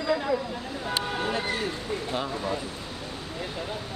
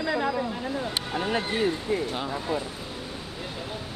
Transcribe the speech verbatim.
हाँ